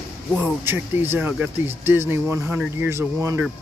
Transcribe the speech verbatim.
Whoa, check these out. Got these Disney one hundred Years of Wonder